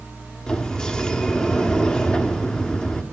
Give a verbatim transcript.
(no speech)